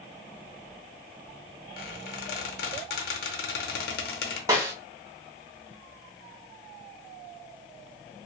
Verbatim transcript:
(no speech)